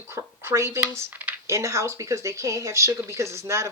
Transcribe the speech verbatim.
cr cravings in the house because they can't have sugar because it's not